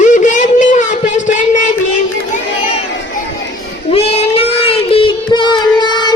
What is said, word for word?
We gravely harvest and I live. When I did for